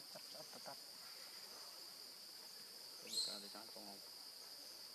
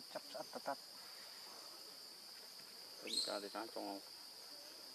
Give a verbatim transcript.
chặt chặt chặt chặt. Từng cái để ra trong